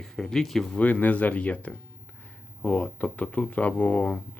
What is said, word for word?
ліків ви не зальєте. От, тобто тут або